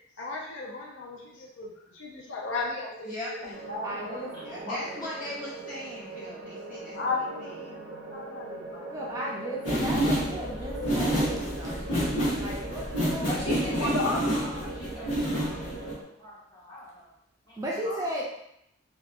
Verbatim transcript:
I watched her one home. She just was. She just tried to ride me off the Yep, and the fighting. Yeah, that's what they was saying, Philip. They said that's what they said. Well, I good. See, that's what she had a good situation. But she didn't want to argue. But she said